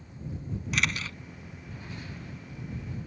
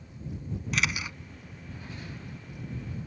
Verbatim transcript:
(no speech)